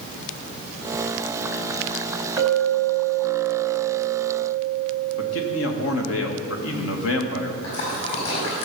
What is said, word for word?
But get me a horn of ale, or even a vampire.